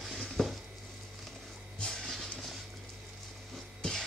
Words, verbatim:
(no speech)